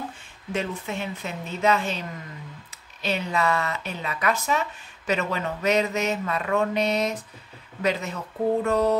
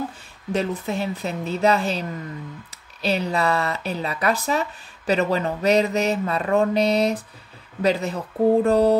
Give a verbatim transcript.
de luces encendidas en, en, la, en la casa, pero bueno, verdes, marrones, verdes oscuros,